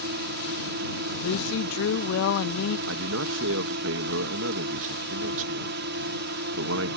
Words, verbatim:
Lucy, Drew, Will, and me. I do not fail to pay her another visit the next month. But when I